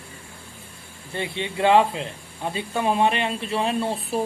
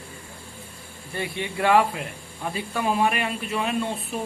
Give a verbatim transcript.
देखिए ग्राफ है, अधिकतम हमारे अंक जो है नौ सौ